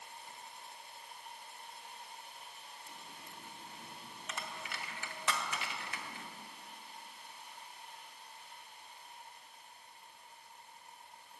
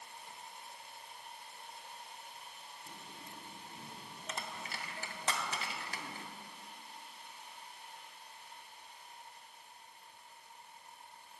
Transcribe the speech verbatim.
(no speech)